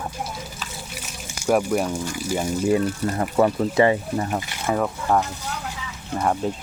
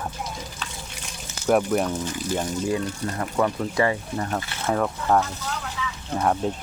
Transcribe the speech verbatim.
เพื่อเบี่ยงเบี่ยงเบนนะครับความสนใจนะครับให้พ่อพายนะครับได้